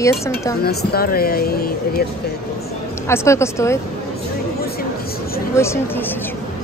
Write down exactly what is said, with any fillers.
Весом там. Она старая и редкая тоже. А сколько стоит? восемь тысяч. восемь тысяч.